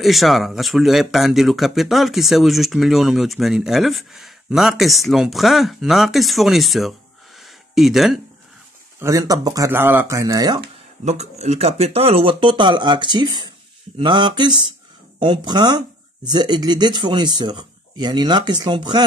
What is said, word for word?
اشاره غتولي غيبقى عندي لو كابيتال كيساوي جوج مليون و مية وثمانين الف ناقص لومبران ناقص فورنيسور. اذا غادي نطبق هاد العلاقه هنايا. دونك الكابيتال هو التوتال اكتيف ناقص امبران زائد لي ديت فورنيسور، يعني ناقص لومبران